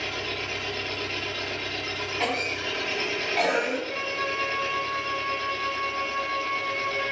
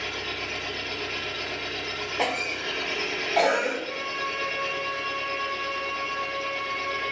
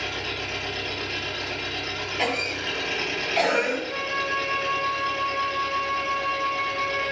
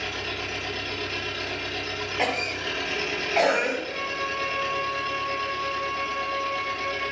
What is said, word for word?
(no speech)